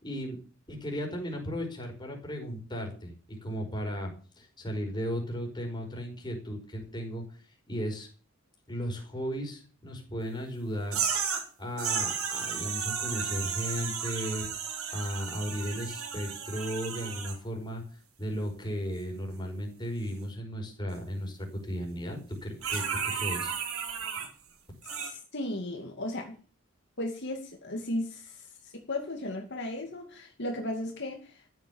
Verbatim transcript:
Y, y quería también aprovechar para preguntarte y como para salir de otro tema, otra inquietud que tengo, y es, ¿los hobbies nos pueden ayudar a, a, digamos, a conocer gente, a abrir el espectro de alguna forma de lo que normalmente vivimos en nuestra, en nuestra cotidianidad? ¿Tú qué, qué- tú qué crees? Sí, o sea, pues sí es, sí, sí puede funcionar para eso. Lo que pasa es que